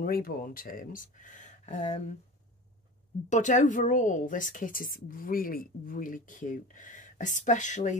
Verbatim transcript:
reborn terms. Um, but overall, this kit is really, really cute, especially